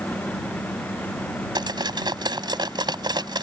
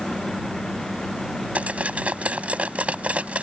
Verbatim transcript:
(no speech)